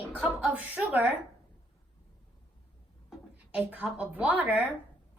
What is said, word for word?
a cup of sugar, a cup of water,